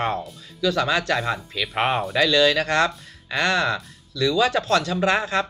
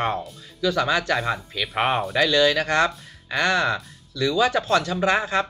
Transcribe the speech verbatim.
PayPal ก็สามารถจ่ายผ่าน PayPal ได้เลยนะครับอ่าหรือว่าจะผ่อนชำระครับ